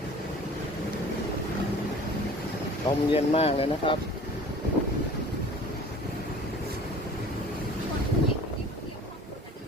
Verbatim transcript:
ลมเย็นมากเลยนะครับ